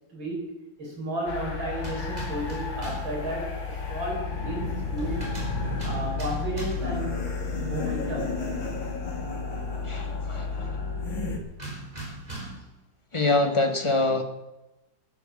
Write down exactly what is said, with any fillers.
week, a small mountain station project. After that, small wins build uh, confidence and momentum. Yeah, that's uh,